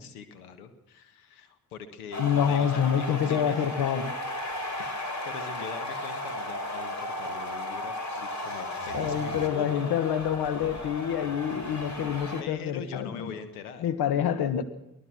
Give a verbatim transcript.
Sí, claro. Porque... No, es bonito que te va a hacer bravo. Por eso yo darme cuenta, no me importaría vivir así como... Ay, pero la gente hablando mal de ti ahí y no queremos que te Pero yo no me voy a enterar. Mi pareja tendrá...